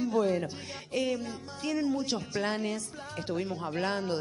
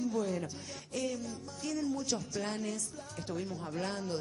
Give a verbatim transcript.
Bueno, eh, tienen muchos planes, estuvimos hablando de